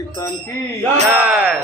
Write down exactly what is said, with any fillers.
की जय।